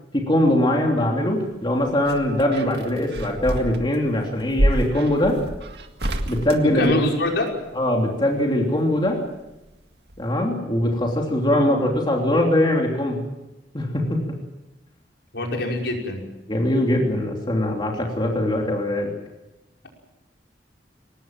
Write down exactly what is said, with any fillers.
في كومبو معين بعمله، لو مثلا دبليو بعد كده اس بعد كده واحد اتنين، عشان ايه يعمل الكومبو ده بتسجل الزرار ده اه بتسجل الكومبو ده تمام، وبتخصص له زرار مره تدوس على الزرار ده يعمل الكومبو. الحوار ده جميل جدا جميل جدا. استنى هبعت لك صورتها دلوقتي اوريها لك.